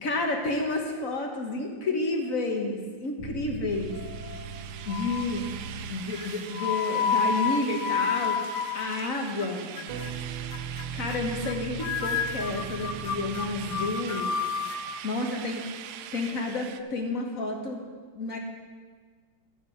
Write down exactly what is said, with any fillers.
Cara, tem umas fotos incríveis, incríveis de, de, de, de, da ilha e tal, a água. Cara, eu não sei nem que cor que é essa daqui, é uma azul. Nossa, tem, tem, cada, tem uma foto na